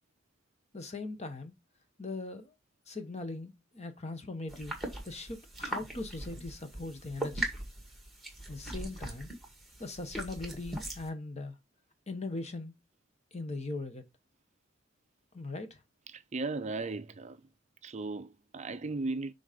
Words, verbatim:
the same time, the signaling and transformative the shift how to society supports the energy. At the same time, the sustainability and uh, innovation in the year ahead. Am I right? Yeah, right. Um, so I think we need